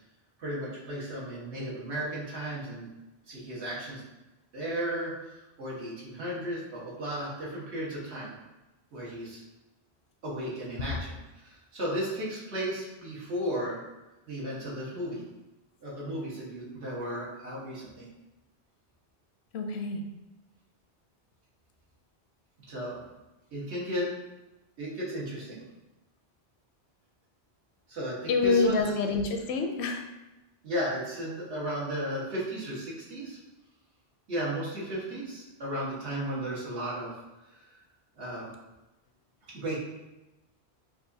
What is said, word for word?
pretty much place him in Native American times and see his actions there, or the eighteen hundreds, blah, blah, blah, different periods of time where he's awake and in action. So this takes place before the events of this movie, of the movies that, you, that were out recently. Okay. So it can get, it gets interesting. So I think it really one, does get interesting. Yeah, it's in around the fifties or sixties. Yeah, mostly fifties, around the time when there's a lot of uh, rape